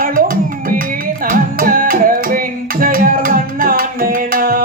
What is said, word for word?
நான்